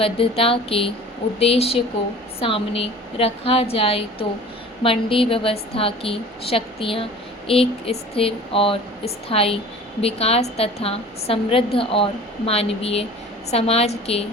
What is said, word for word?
बद्धता के उद्देश्य को सामने रखा जाए तो मंडी व्यवस्था की शक्तियाँ एक स्थिर और स्थायी विकास तथा समृद्ध और मानवीय समाज के